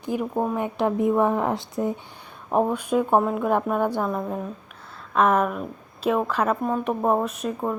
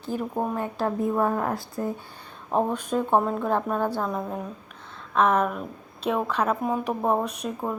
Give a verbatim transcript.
কীরকম একটা ভিউ আসছে অবশ্যই কমেন্ট করে আপনারা জানাবেন। আর কেউ খারাপ মন্তব্য অবশ্যই করবেন।